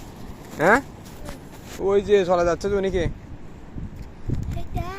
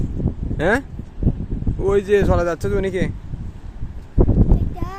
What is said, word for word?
হ্যাঁ ওই যে চলে যাচ্ছে তো নাকি